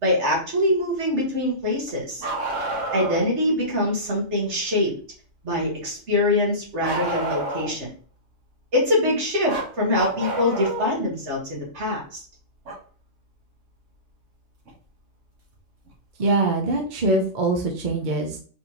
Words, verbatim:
By actually moving between places, identity becomes something shaped by experience rather than location. It's a big shift from how people define themselves in the past. Yeah, that shift also changes